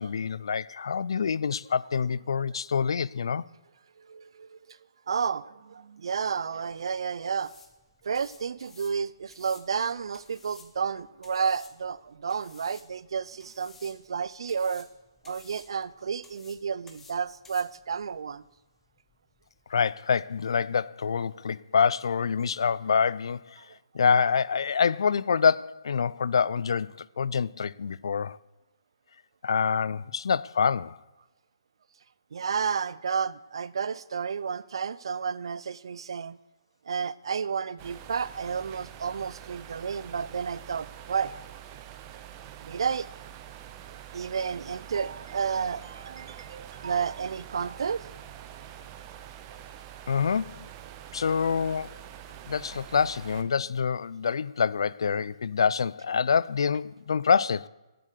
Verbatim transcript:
Be like, how do you even spot them before it's too late, you know? Oh, yeah, well, yeah, yeah, yeah. First thing to do is, is slow down. Most people don't ri- don't don't right. They just see something flashy or or yet and click immediately. That's what scammer wants. Right, like like that whole click past or you miss out by being. Yeah, I, I, I fallen for that, you know, for that urgent, urgent trick before. And it's not fun. Yeah, I got I got a story one time. Someone messaged me saying, uh, "I want a gift card." I almost almost clicked the link, but then I thought, "Wait, did I even enter uh, the any contest?" Mm-hmm. So that's the classic, you know, that's the, the red flag right there. If it doesn't add up, then don't trust it.